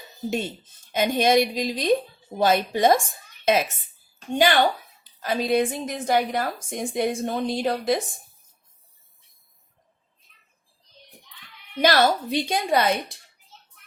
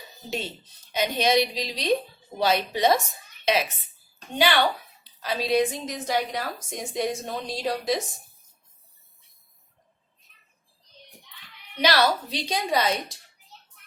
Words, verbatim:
D. And here it will be y plus x. Now, I am erasing this diagram since there is no need of this. Now, we can write